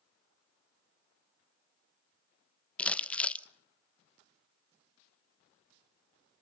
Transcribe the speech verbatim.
(no speech)